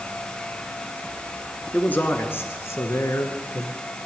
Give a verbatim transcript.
It was August, so there the